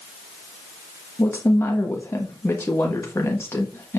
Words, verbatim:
What's the matter with him? Mitya wondered for an instant.